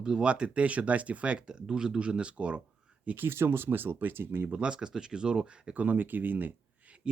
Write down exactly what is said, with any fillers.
Бувати те, що дасть ефект дуже-дуже нескоро. Який в цьому смисл? Поясніть мені, будь ласка, з точки зору економіки війни.